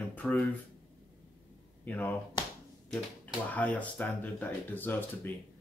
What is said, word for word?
improve, you know, get to a higher standard that it deserves to be.